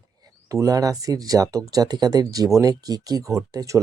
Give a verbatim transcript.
তুলা রাশির জাতক জাতিকাদের জীবনে কি কি ঘটতে চলে